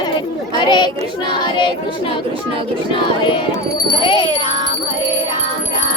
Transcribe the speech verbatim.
Hare Krishna Hare Krishna Krishna Krishna Hare Hare Ram Hare Ram Ram